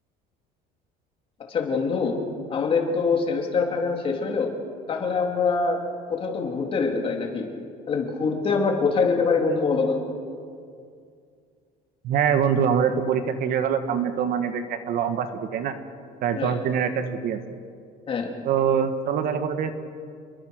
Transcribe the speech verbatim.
আচ্ছা বন্ধু, আমাদের তো সেমিস্টার ফাইনাল শেষ হইলো। তাহলে আমরা কোথাও তো ঘুরতে যেতে পারি নাকি? তাহলে ঘুরতে আমরা কোথায় যেতে পারি বন্ধু, বলো তো। হ্যাঁ বন্ধু, আমাদের তো পরীক্ষা শেষ হয়ে গেল, সামনে তো মানে বেশ একটা লম্বা ছুটি, তাই না? প্রায় হ্যাঁ, দশ দিনের একটা ছুটি আছে। হ্যাঁ। তো চলো তাহলে কোথা থেকে